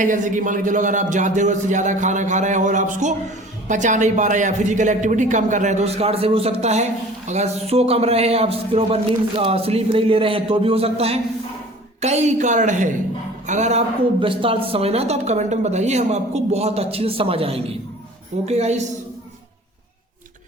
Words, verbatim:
जैसे कि मान के चलो अगर आप ज़्यादा जरूरत से ज़्यादा खाना खा रहे हैं और आप उसको पचा नहीं पा रहे हैं या फिजिकल एक्टिविटी कम कर रहे हैं तो उस कारण से भी हो सकता है। अगर सो कम रहे हैं, आप प्रॉपर नींद स्लीप नहीं ले रहे हैं तो भी हो सकता है। कई कारण है, अगर आपको विस्तार से समझना है तो आप कमेंट में बताइए, हम आपको बहुत अच्छे से समझ आएंगे। Okay guys.